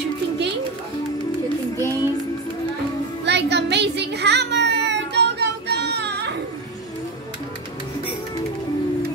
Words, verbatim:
Shooting game? Shooting game. Like Amazing Hammer!